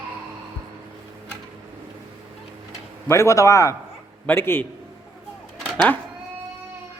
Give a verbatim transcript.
బడికి పోతావా? బడికి